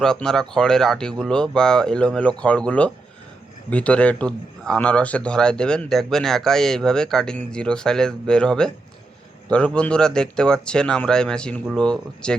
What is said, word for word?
আপনারা খড়ের আটিগুলো বা এলোমেলো খড়গুলো ভিতরে একটু আনারসে ধরায় দেবেন, দেখবেন একাই এইভাবে কাটিং জিরো সাইলেজ বের হবে। দর্শক বন্ধুরা দেখতে পাচ্ছেন আমরা এই মেশিনগুলো চেক